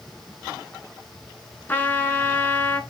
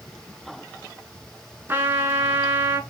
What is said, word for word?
Uh...